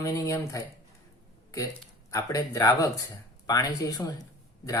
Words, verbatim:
Meaning એમ થાય કે આપણે દ્રાવક છે, પાણી છે શું છે?